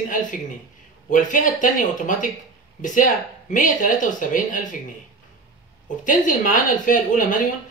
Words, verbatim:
ألف جنيه، والفئة التانية اوتوماتيك بسعر مية وتلاتة وسبعين ألف جنيه. وبتنزل معانا الفئة الأولى مانيوال